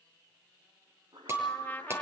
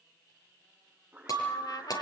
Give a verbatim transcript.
(no speech)